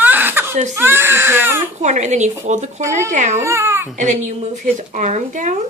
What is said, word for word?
So see, you put it on the corner, and then you fold the corner down, mm-hmm. and then you move his arm down,